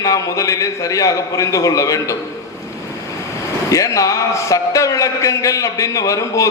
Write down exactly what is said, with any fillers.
நாம் முதலிலே சரியாக புரிந்து கொள்ள வேண்டும். ஏன்னா சட்ட விளக்கங்கள் அப்படின்னு வரும்போது